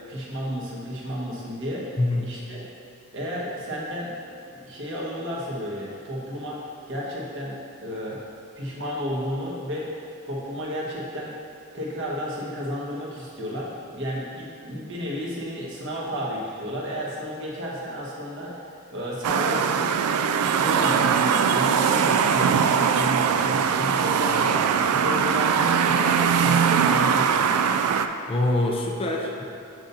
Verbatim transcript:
pişman mısın, pişman mısın diye. Hı hı. İşte eğer senden şeyi alırlarsa böyle topluma gerçekten e, pişman olduğunu ve topluma gerçekten tekrardan seni kazandırmak istiyorlar. Yani bir, bir nevi seni sınava tabi tutuyorlar. Eğer sınavı geçersen aslında e, Oo süper.